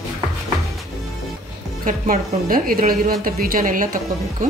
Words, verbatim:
Cut ಮಾಡಿಕೊಂಡು ಇದರೊಳಗಿರುವಂಥ ಬೀಜನೆಲ್ಲ ತಗೋಬೇಕು.